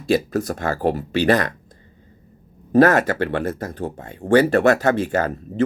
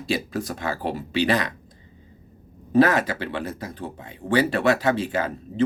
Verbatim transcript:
เจ็ดพฤษภาคมปีหน้าน่าจะเป็นวันเลือกตั้งทั่วไปเว้นแต่ว่าถ้ามีการ